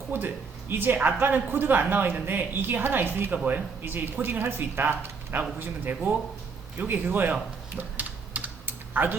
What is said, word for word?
코드. 이제 아까는 코드가 안 나와 있는데 이게 하나 있으니까 뭐예요? 이제 코딩을 할 수 있다 라고 보시면 되고, 요게 그거예요. 아두